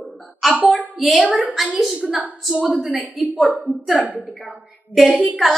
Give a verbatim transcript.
അപ്പോൾ ഏവരും അന്വേഷിക്കുന്ന ചോദ്യത്തിന് ഇപ്പോൾ ഉത്തരം കിട്ടിക്കാണും. ഡൽഹി കലാ